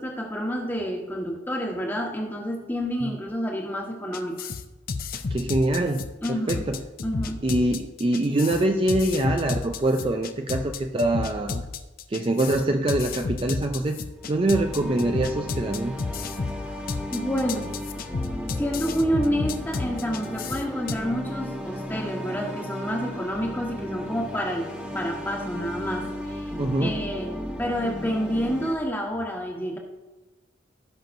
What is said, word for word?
plataformas de conductores, ¿verdad? Entonces tienden incluso a salir más económicos. ¡Qué genial! Perfecto. Uh-huh. Uh-huh. Y, y, y una vez llegue ya al aeropuerto, en este caso que está que se encuentra cerca de la capital de San José, ¿dónde me recomendarías hospedarme? Bueno, siendo muy honesta, en San José puede encontrar muchos hoteles, ¿verdad? Que son más económicos y que son como para, el, para paso nada más. Uh-huh. eh, pero dependiendo de la hora de llegar